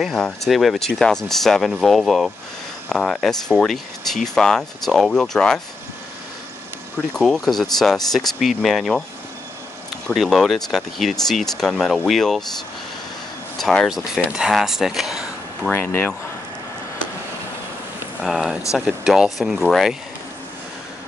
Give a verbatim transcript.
Uh, today we have a two thousand seven Volvo uh, S forty T five. It's all-wheel drive. Pretty cool because it's a six-speed manual. Pretty loaded. It's got the heated seats, gunmetal wheels. The tires look fantastic, brand new. Uh, it's like a dolphin gray.